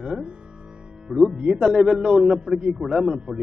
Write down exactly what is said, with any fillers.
ఇప్పుడు గీత లెవెల్లో ఉన్నప్పటికీ కూడా మన